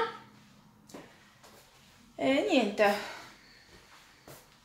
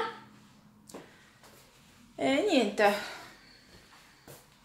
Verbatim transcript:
E niente,